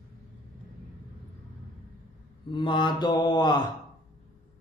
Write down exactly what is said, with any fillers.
媽多啊